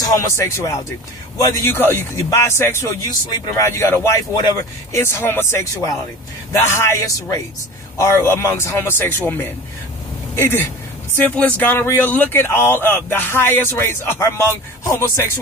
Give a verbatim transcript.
homosexuality. Whether you call you you're bisexual, you sleeping around, you got a wife or whatever, it's homosexuality. The highest rates are amongst homosexual men. It, syphilis, gonorrhea, look it all up. The highest rates are among homosexual